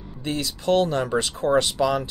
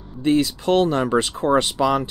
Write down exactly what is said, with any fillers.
these pull numbers correspond